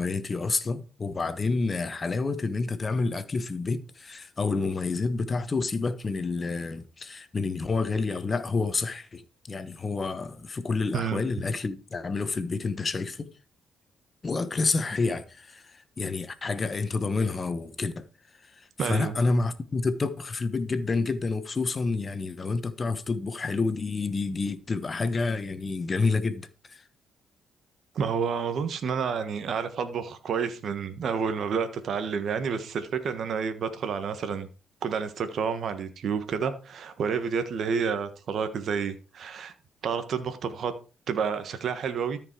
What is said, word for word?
هوايتي اصلا. وبعدين حلاوه ان انت تعمل الاكل في البيت او المميزات بتاعته، سيبك من ال من ان هو غالي او لا، هو صحي. يعني هو في كل مم. الاحوال الاكل اللي بتعمله في البيت انت شايفه واكل صحي يعني، يعني حاجه انت ضامنها وكده. فلا ايوه. انا مع فكره الطبخ في البيت جدا جدا، وخصوصا يعني لو انت بتعرف تطبخ حلو، دي دي دي بتبقى حاجه يعني جميله جدا. ما هو ما اظنش ان انا يعني اعرف اطبخ كويس من اول ما بدات اتعلم يعني، بس الفكره ان انا ايه بدخل على مثلا كنت على الانستغرام على اليوتيوب كده، والاقي فيديوهات اللي هي تفرجك ازاي تعرف تطبخ طبخات تبقى شكلها حلو قوي،